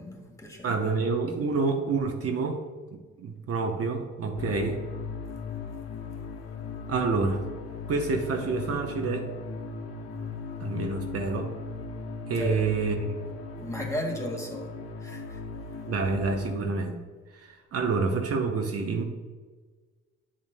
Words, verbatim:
piacere. Guarda, ne ho uno ultimo, proprio, ok? Allora, questo è facile facile, almeno spero. E... magari già lo so. Beh, dai, sicuramente. Allora, facciamo così.